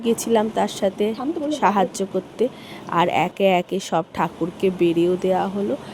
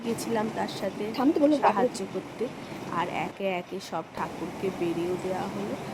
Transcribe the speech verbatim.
গেছিলাম তার সাথে সাহায্য করতে, আর একে একে সব ঠাকুরকে বেরিয়েও দেওয়া হলো।